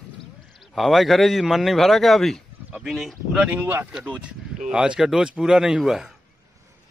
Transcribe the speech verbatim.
हाँ भाई खरे जी, मन नहीं भरा क्या अभी? अभी नहीं, पूरा नहीं हुआ आज का डोज। तो आज का डोज पूरा नहीं हुआ है।